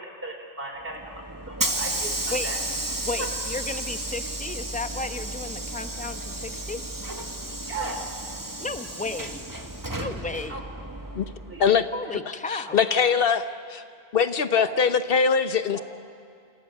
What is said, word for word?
Wait, wait, you're going to be sixty? Is that why you're doing the countdown to sixty? No way. No way. And La- Holy cow. LaKayla, when's your birthday, LaKayla? Is it in